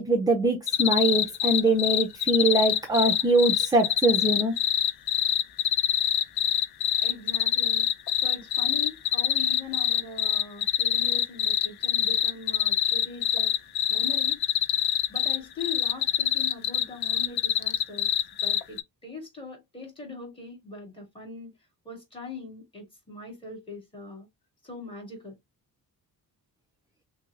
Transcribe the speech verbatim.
with the big smiles, and they made it feel like a huge success, you know. Exactly. So it's funny how even our uh, failures in the kitchen become uh, cherished uh, memories. But I still laugh thinking about the omelette disasters. But it tasted tasted okay. But the fun was trying. It's myself is uh, so magical.